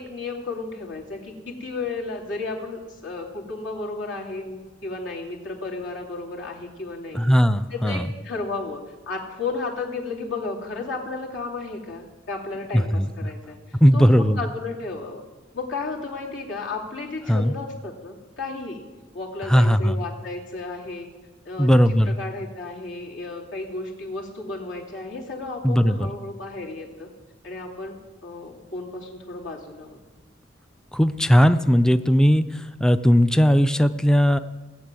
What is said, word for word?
एक नियम करून ठेवायचा की किती वेळेला जरी आपण स कुटुंबाबरोबर आहे किंवा नाही, मित्रपरिवाराबरोबर आहे किंवा नाही, हां, त्याचं एक हां. ठरवावं. आत फोन हातात घेतलं की बघावं खरंच आपल्याला काम आहे का? का आपल्याला टाईमपास करायचा आहे? तो फोन बरोबर. बाजूला ठेवावा. मग काय होतं माहिती आहे का? आपले जे छंद हां. असतात ना, काहीही वॉकला हां, हां, जायचंय, हां. वाचायचं आहे, अ, चित्र बरोबर. काढायचं आहे, अ, काही गोष्टी वस्तू बनवायच्या आहे, हे सगळं आपोआप बरोबर. हळू-हळू बाहेर येतं आणि आपण अ, फोनपासून थोडं बाजूला होतो. खूप छान म्हणजे तुम्ही अ, तुमच्या आयुष्यातल्या